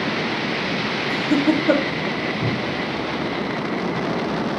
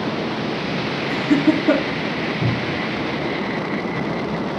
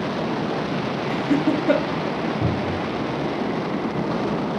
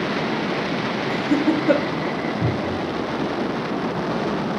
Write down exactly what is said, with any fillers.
(no speech)